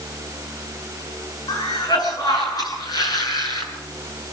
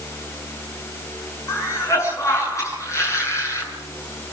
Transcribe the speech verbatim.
(no speech)